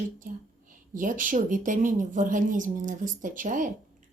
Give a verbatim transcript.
життя. Якщо вітамінів в організмі не вистачає,